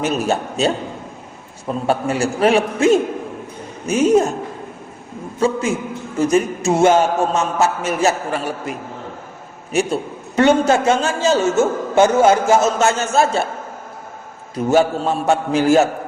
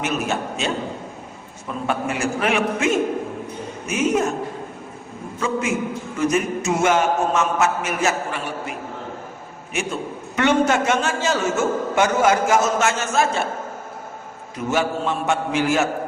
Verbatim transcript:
miliar ya, seperempat miliar, lebih, iya, lebih, jadi dua koma empat miliar kurang lebih, itu belum dagangannya loh itu, baru harga ontanya saja dua koma empat miliar.